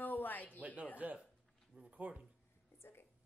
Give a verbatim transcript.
No idea. Wait, no, Jeff. We're recording. It's okay.